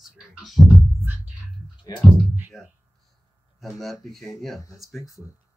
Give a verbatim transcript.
Strange. Yeah. Yeah. And that became, yeah, that's Bigfoot.